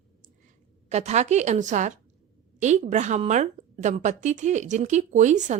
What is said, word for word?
कथा के अनुसार एक ब्राह्मण दंपत्ति थे जिनकी कोई